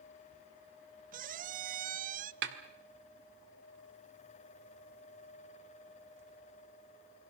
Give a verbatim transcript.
(no speech)